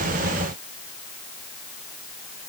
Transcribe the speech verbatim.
(no speech)